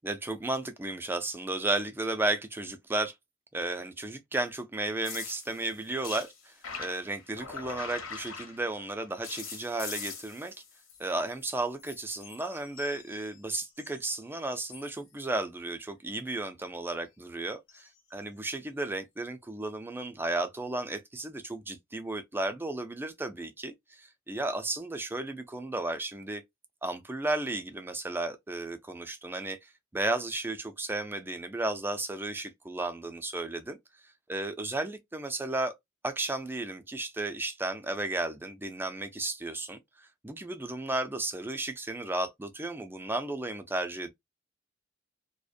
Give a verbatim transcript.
Ya, çok mantıklıymış aslında. Özellikle de belki çocuklar, eee, hani, çocukken çok meyve yemek istemeyebiliyorlar. Eee, renkleri kullanarak bu şekilde onlara daha çekici hâle getirmek, eee, hem sağlık açısından hem de, eee, basitlik açısından aslında çok güzel duruyor. Çok iyi bir yöntem olarak duruyor. Hani, bu şekilde renklerin kullanımının hayata olan etkisi de çok ciddi boyutlarda olabilir tabii ki. Ya, aslında şöyle bir konu da var. Şimdi ampullerle ilgili mesela, ııı, konuştun. Hani, beyaz ışığı çok sevmediğini, biraz daha sarı ışık kullandığını söyledin. Eee, özellikle mesela akşam diyelim ki, işte, işten eve geldin, dinlenmek istiyorsun. Bu gibi durumlarda sarı ışık seni rahatlatıyor mu? Bundan dolayı mı tercih ed